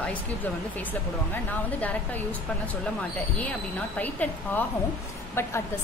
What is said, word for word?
Ice கியூப்ஸை வந்து ஃபேஸில் போடுவாங்க. நான் வந்து டேரெக்டாக யூஸ் பண்ண சொல்ல மாட்டேன். ஏன் அப்படின்னா டைட்டன் ஆகும், பட் அட் த